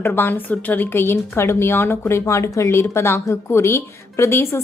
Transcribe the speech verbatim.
தொடர்பான சுற்றறிக்கையின் கடுமையான குறைபாடுகள் இருப்பதாக கூறி பிரதேச